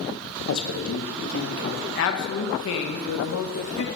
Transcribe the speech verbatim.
That's absolute king.